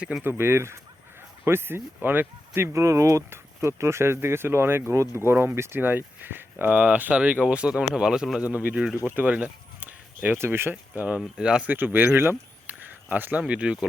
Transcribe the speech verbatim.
কিন্তু বের হয়েছি। অনেক তীব্র রোদ, চৈত্র শেষ দিকে ছিল, অনেক রোদ, গরম, বৃষ্টি নাই, শারীরিক অবস্থা তেমনটা ভালো ছিল না, জন্য ভিডিও ভিডিও করতে পারি না। এই হচ্ছে বিষয়। কারণ আজকে একটু বের হইলাম, আসলাম, ভিডিও